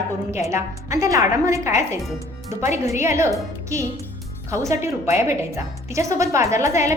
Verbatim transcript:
करून घ्यायला. आणि त्या लाडामध्ये काय असायचं, दुपारी घरी आलं की खाऊसाठी रुपया भेटायचा. तिच्यासोबत बाजारला जायला